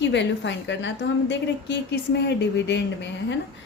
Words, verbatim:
की value find करना है। तो हम देख रहे हैं कि किस में है, डिविडेंड में है है ना।